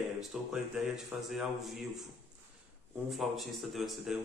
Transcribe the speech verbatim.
É, eu estou com a ideia de fazer ao vivo. Um flautista deu essa ideia